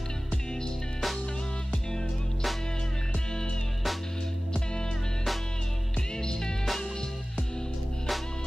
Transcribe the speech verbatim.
(no speech)